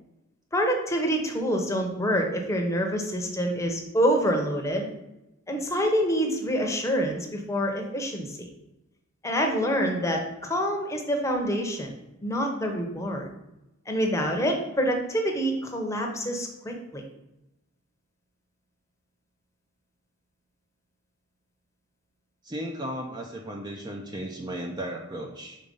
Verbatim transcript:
Productivity tools don't work if your nervous system is overloaded. Anxiety needs reassurance before efficiency. And I've learned that calm is the foundation, not the reward. And without it, productivity collapses quickly. Seeing calm as a foundation changed my entire approach.